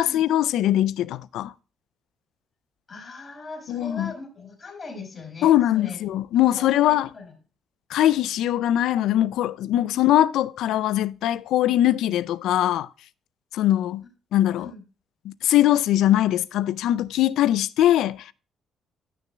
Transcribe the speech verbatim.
水道水でできてたとか。ああ、それは、うん。もうわかんないですよね、そうなんですそれ。よ。もうそれは、使ってないから。回避しようがないので、もうこもうその後からは絶対氷抜きでとか、その、なんだろうん。う、水道水じゃないですかってちゃんと聞いたりして